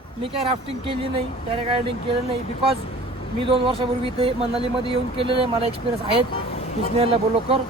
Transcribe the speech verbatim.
मी काय राफ्टिंग केली नाही, पॅराग्लायडिंग केलं नाही, बिकॉज मी दोन वर्षापूर्वी इथे मनालीमध्ये येऊन केलेलं आहे, मला एक्सपिरियन्स आहेत. मी स्नेहलला बोललो कर